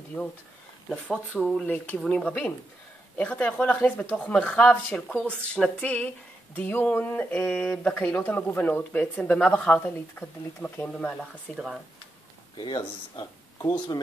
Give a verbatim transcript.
יהודיות נפוצו לכיוונים רבים. איך אתה יכול להכניס בתוך מרחב של קורס שנתי דיון אה, בקהילות המגוונות, בעצם במה בחרת להתמקם במהלך הסדרה? אוקיי, okay, אז הקורס